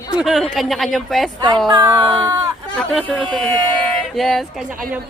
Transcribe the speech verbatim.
Kanya-kanyang pwesto. Yes, kanya-kanyang